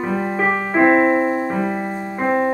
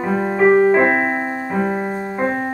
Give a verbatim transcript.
(no speech)